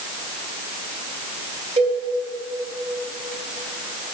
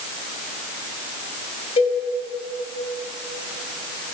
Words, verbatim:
(no speech)